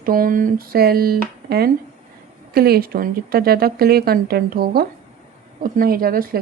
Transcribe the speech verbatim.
Stone cell and clay stone. जितना ज़्यादा clay content होगा उतना ही ज़्यादा